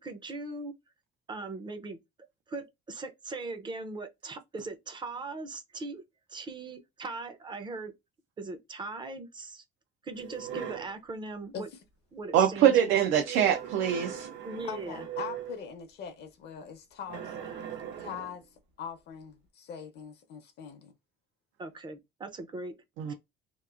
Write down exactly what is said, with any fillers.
could you um, maybe put say, say again what is it? Taz T T Tide. I heard. Is it Tides? Could you just give the acronym? What what it or put it in the chat, please. Yeah, okay, I'll put it in the chat as well. It's Taz, Tithes, Offering, Savings, and Spending. Okay, that's a great. Mm-hmm.